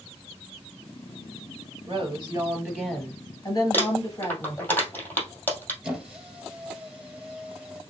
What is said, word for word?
Rose yawned again, and then hummed a fragment of it.